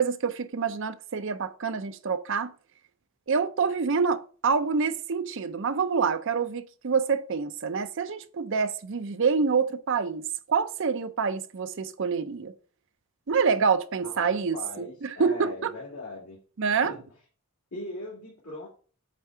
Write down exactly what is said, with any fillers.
coisas que eu fico imaginando que seria bacana a gente trocar. Eu tô vivendo algo nesse sentido, mas vamos lá, eu quero ouvir o que que você pensa, né? Se a gente pudesse viver em outro país, qual seria o país que você escolheria? Não é legal de pensar isso, Rapaz, é, é verdade. né? E eu de pronto